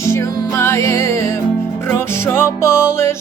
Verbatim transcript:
що має про що полежати.